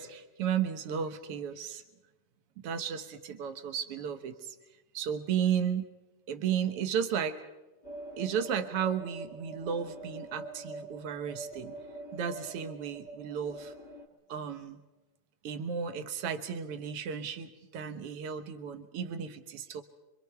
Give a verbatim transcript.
Human beings love chaos. That's just it about us. We love it. So being being it's just like it's just like how we we love being active over resting. That's the same way we love um a more exciting relationship than a healthy one, even if it is tough.